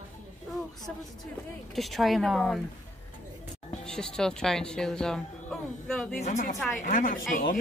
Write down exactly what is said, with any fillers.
Oh, someone's too big. Just try them on. She's still trying shoes on. Oh, no, these are too tight. I have actually got on.